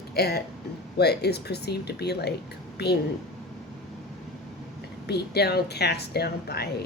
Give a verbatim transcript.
at what is perceived to be like being beat down, cast down by